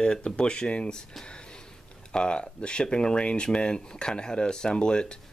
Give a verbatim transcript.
it, the bushings, uh, the shipping arrangement, kind of how to assemble it.